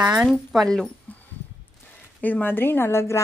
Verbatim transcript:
grand ಪಲ್ಲು ಇದು ಮಾದ್ರಿ நல்ல